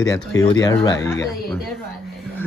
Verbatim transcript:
有点腿有点软一点，有点软。